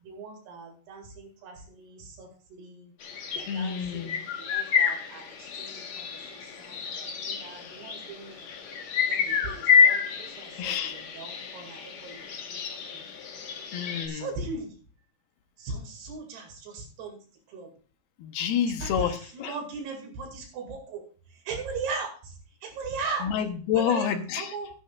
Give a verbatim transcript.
the ones that are dancing classily, softly, they are dancing, the ones that are extremely conversational, you know, the ones don't know when they paint. That, those ones said they were in their own corner, everybody was doing their own. Mm. Suddenly, some soldiers just stormed the club, started Jesus. flogging everybody's koboko. Everybody out! Everybody out! My Everybody out! God. Omo,